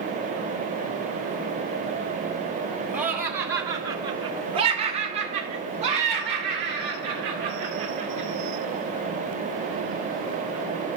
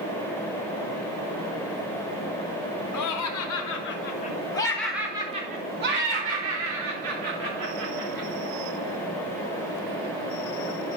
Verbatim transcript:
(no speech)